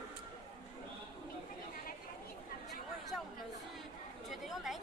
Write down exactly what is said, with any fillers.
请问一下，我们是觉得用哪一